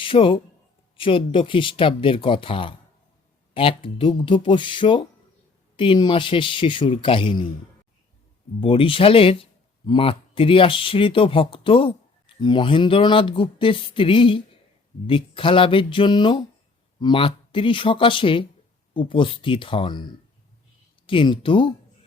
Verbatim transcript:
একশো চোদ্দ খ্রিস্টাব্দের কথা। এক দুগ্ধপোষ্য তিন মাসের শিশুর কাহিনী। বরিশালের মাতৃ আশ্রিত ভক্ত মহেন্দ্রনাথ গুপ্তের স্ত্রী দীক্ষালাভের জন্য মাতৃ সকাশে উপস্থিত হন, কিন্তু